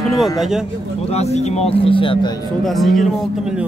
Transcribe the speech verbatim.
Pul bo'ldi aka. Sodasi yigirma olti qilishyapti aka. Sodasi yigirma olti million.